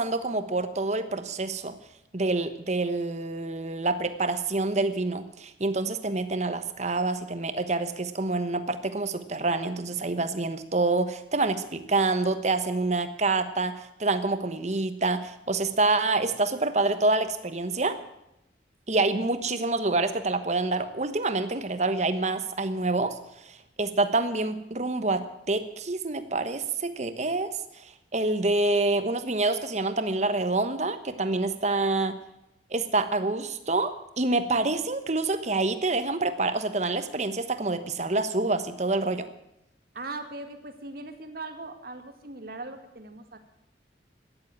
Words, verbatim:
pasando como por todo el proceso de del, la preparación del vino. Y entonces te meten a las cavas y te me, ya ves que es como en una parte como subterránea, entonces ahí vas viendo todo, te van explicando, te hacen una cata, te dan como comidita, o sea, está está súper padre toda la experiencia. Y hay muchísimos lugares que te la pueden dar. Últimamente en Querétaro ya hay más, hay nuevos. Está también rumbo a Tequis, me parece que es. El de unos viñedos que se llaman también La Redonda, que también está, está a gusto. Y me parece incluso que ahí te dejan preparar, o sea, te dan la experiencia hasta como de pisar las uvas y todo el rollo. Ah, ok, ok, pues sí, viene siendo algo, algo similar a lo que tenemos acá.